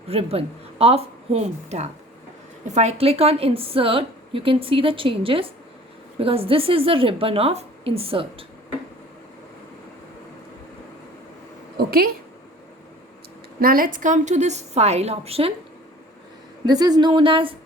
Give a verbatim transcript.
ribbon of Home tab. If I click on Insert, you can see the changes because this is the ribbon of Insert. Okay. Now let's come to this File option. This is known as